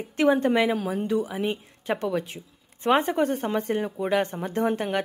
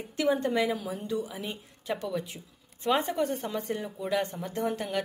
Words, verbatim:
శక్తివంతమైన మందు అని చెప్పవచ్చు. శ్వాసకోశ సమస్యలను కూడా సమర్థవంతంగా